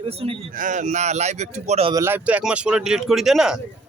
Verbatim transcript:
না লাইভ একটু পরে হবে, লাইভ তো এক মাস পরে ডিলিট করে দে না।